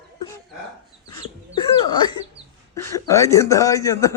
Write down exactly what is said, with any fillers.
ਆ ਜਾਂਦਾ ਆ ਜਾਂਦਾ